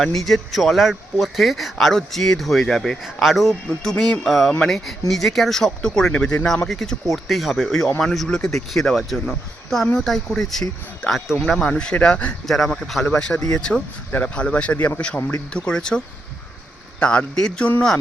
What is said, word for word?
নিজের চলার পথে আরও জেদ হয়ে যাবে, আরও তুমি মানে নিজেকে আরও শক্ত করে নেবে যে না আমাকে কিছু করতেই হবে ওই অমানুষগুলোকে দেখিয়ে দেওয়ার জন্য। তো আমিও তাই করেছি। আর তোমরা মানুষেরা যারা আমাকে ভালোবাসা দিয়েছো, যারা ভালোবাসা দিয়ে আমাকে সমৃদ্ধ করেছো, তাদের জন্য